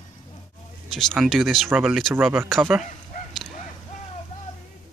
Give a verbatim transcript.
Just undo this rubber little rubber cover.